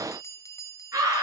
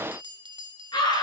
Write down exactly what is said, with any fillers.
(no speech)